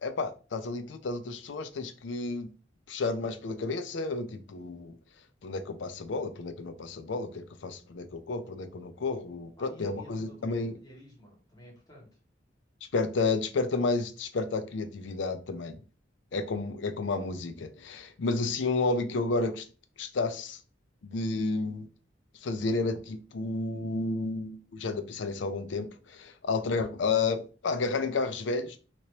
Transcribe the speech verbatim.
epá, estás ali tu, estás outras pessoas, tens que puxar mais pela cabeça, tipo, por onde é que eu passo a bola, por onde é que eu não passo a bola, o que é que eu faço, por onde é que eu corro, por onde é que eu não corro. Pronto, é uma E coisa esse que também familiarismo também é importante. desperta, desperta mais, desperta a criatividade também. É como, é como a música. Mas assim, um hobby que eu agora gost- gostasse de fazer era tipo, já ando a pensar nisso há algum tempo, alterar, ah, pá, agarrar em carros velhos